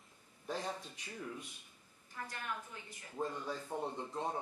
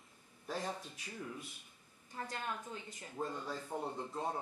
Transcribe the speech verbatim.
They have to choose whether they follow the God